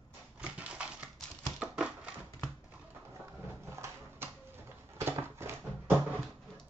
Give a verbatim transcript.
(no speech)